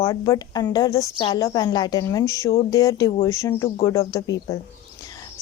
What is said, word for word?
God, but under the spell of enlightenment showed their devotion to good of the people.